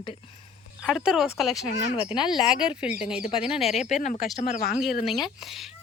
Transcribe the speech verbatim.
அடுத்த rose collection என்னென்னு பார்த்தீங்கன்னா லேகர் ஃபில்ட்டுங்க. இது பார்த்தீங்கன்னா நிறைய பேர் நம்ம கஸ்டமர் வாங்கியிருந்தீங்க.